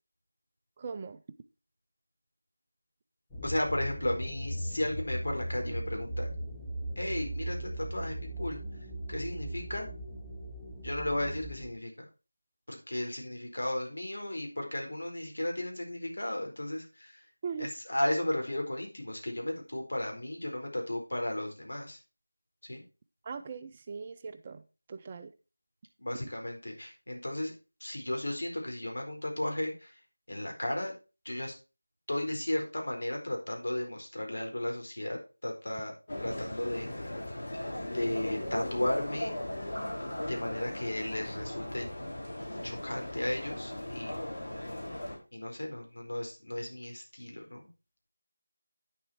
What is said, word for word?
¿Cómo? O sea, por ejemplo, a mí si alguien me ve por la calle y me pregunta, hey, mírate el tatuaje, qué cool, ¿qué significa? Yo no le voy a decir qué significa, porque el significado es mío y porque algunos ni siquiera tienen significado. Entonces, es, a eso me refiero con íntimos, que yo me tatúo para mí, yo no me tatúo para los demás, ¿sí? Ah, ok, sí, es cierto, total. Básicamente. Entonces, si yo, yo siento que si yo me hago un tatuaje en la cara, yo ya estoy de cierta manera tratando de mostrarle algo a la sociedad, trata- tratando de, de tatuarme de manera que les resulte chocante a ellos y, y no sé, no, no, no es, no es mi estilo, ¿no?